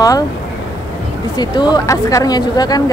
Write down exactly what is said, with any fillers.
Di situ askarnya juga kan